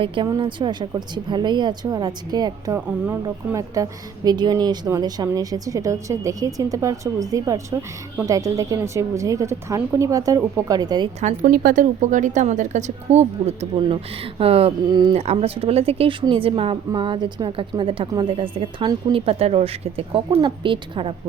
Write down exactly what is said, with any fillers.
কেমন আছো? আশা করছি ভালোই আছো। আর আজকে একটা অন্যরকম একটা ভিডিও নিয়ে এসে তোমাদের সামনে এসেছি। সেটা হচ্ছে দেখেই চিনতে পারছো, বুঝতেই পারছো, এবং টাইটেল দেখে নিশ্চয়ই বুঝেই গেছো। থানকুনি পাতার উপকারিতা। এই থানকুনি পাতার উপকারিতা আমাদের কাছে খুব গুরুত্বপূর্ণ। আমরা ছোটোবেলা থেকেই শুনি যে মা মা জেঠিমা কাকিমাদের ঠাকুমাদের কাছ থেকে থানকুনি পাতার রস খেতে। কখন না পেট খারাপ